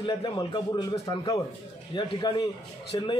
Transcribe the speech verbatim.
जिल्ह्यातल्या मलकापूर रेल्वे स्थानकावर या ठिकाणी चेन्नई